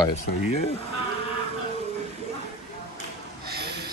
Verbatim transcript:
सही है।